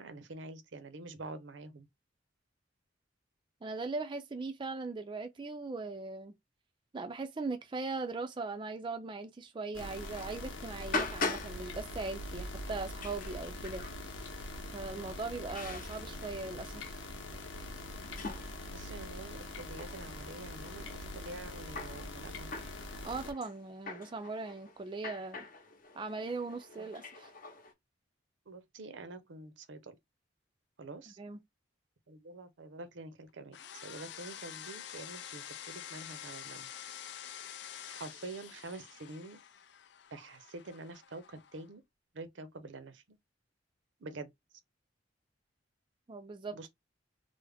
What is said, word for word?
انا فين عيلتي؟ انا ليه مش بقعد معاهم؟ انا ده اللي بحس بيه فعلا دلوقتي و لا، بحس ان كفايه دراسه. انا عايزه اقعد مع عيلتي شويه، عايزه عايزه اجتماعيات عامه، مش بس عيلتي، حتى اصحابي او كده. فالموضوع بيبقى صعب شويه للاسف. بس نظام الكليات العمليه عموما بقت طبيعه ولا؟ اه طبعا، هندسه عمارة يعني كليه عمليه ونص للاسف. بصي انا كنت صيدله، خلاص. تمام. صيدله صيدله كلينيكال، كمان صيدله كلينيكال دي كانت بيحطوا لك منهج عن المنهج، حرفيا خمس سنين. حسيت ان انا في كوكب تاني غير الكوكب اللي انا فيه، بجد. هو بالظبط. بص،